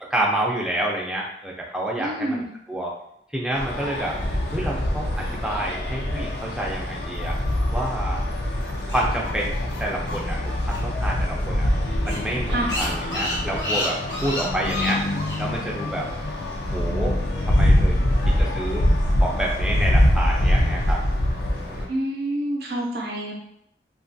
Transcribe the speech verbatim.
ปากกาเมาส์อยู่แล้วอะไรเงี้ยเออแต่เขาก็ออืยากให้มมันสะดวกทีเนี้ยมันก็เลยแบบเฮ้ยเราจะต้องอธิบายให้ผู้หญิงเข้าใจยังไงดีอะว่าความจำเป็นของแต่ละคนอะความต้องการแต่ละคนอะมันไม่เหมือนกันอย่างเงี้ยเรากลัวแบบพูดออกไปอย่างเงี้ยแล้วมันจะดูแบบโอ้โฮทำไมเธอถึงคิดจะซื้อของแบบนี้ในราคาเนี้ยเงี้ยครับอืมเข้าใจ